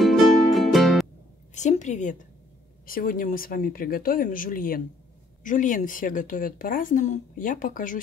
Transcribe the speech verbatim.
Всем привет! Сегодня мы с вами приготовим жульен. Жульен все готовят по-разному. Я покажу